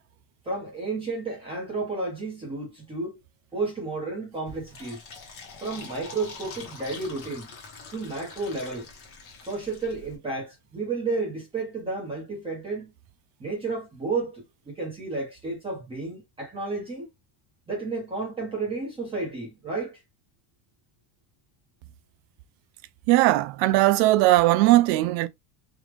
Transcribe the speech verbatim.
From ancient anthropology's roots to postmodern complexities, from microscopic daily routines to macro level societal impacts, we will uh, dissect the multifaceted nature of both. We can see like states of being, acknowledging that in a contemporary society, right? Yeah, and also the one more thing.